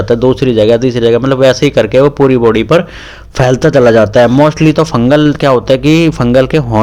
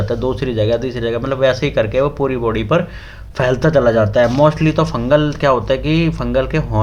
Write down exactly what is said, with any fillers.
जाता है, दूसरी जगह तीसरी जगह, मतलब वैसे ही करके वो पूरी बॉडी पर फैलता चला जाता है। मोस्टली तो फंगल क्या होता है कि फंगल के